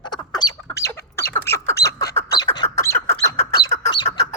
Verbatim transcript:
(no speech)